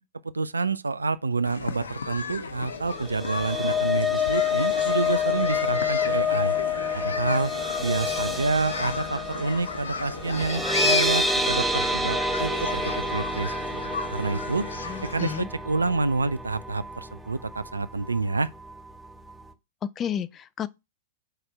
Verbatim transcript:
Keputusan soal penggunaan obat tertentu atau penjadwalan tindakan medis itu juga sering diserahkan ke dokter. Padahal biasanya ada faktor unik pada pasien yang menyebabkan obat tidak terus. Karena itu, mekanisme cek ulang manual di tahap-tahap tersebut tetap sangat penting ya. Oke, Kak